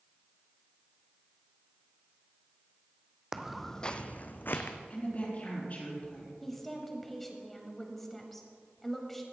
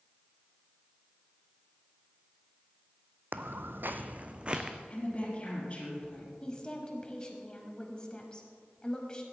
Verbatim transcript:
In the backyard, Drew. He stamped impatiently on the wooden steps and looked